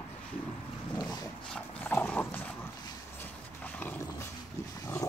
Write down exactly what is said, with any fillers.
(no speech)